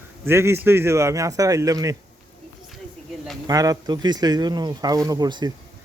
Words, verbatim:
যে ফিস লইছে আমি আসার আইলাম নি মারাত্মক ফিস লইছে ফাগুনও পড়ছি